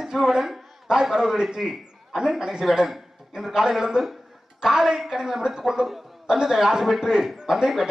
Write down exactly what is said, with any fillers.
சிவவேடன், தாய் பரவகடிச்சி, அண்ணன் கணேசவேடன் இன்று காலையில் இருந்து காலை கடனை முடித்துக் கொண்டு தந்தை ஆசை பெற்று வந்தை